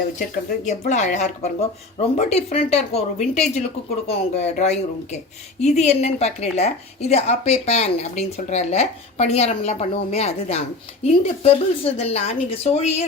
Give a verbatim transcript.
வச்சுருக்கிறது எவ்வளோ அழகாக இருக்குது பாருங்க. ரொம்ப டிஃப்ரெண்ட்டாக இருக்கும், ஒரு விண்டேஜ் லுக்கு கொடுக்கும் உங்கள் ட்ராயிங் ரூம்க்கு. இது என்னன்னு பார்க்குறீங்களா, இது அப்பே பேன் அப்படின்னு சொல்கிறால, பணியாரம்லாம் பண்ணுவோமே அதுதான். இந்த பெபிள்ஸ் இதெல்லாம் நீங்கள் சோழியே